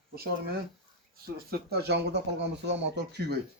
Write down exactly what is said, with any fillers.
Ошол менен сыртта жаңгырдап калган болсо да мотор күйбөйт.